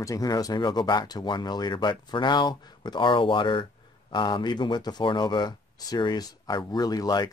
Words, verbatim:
Who knows, maybe I'll go back to one milliliter. But for now, with R O water, um, even with the Four Nova series, I really like